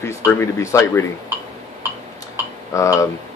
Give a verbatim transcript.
for me to be sight reading. Um,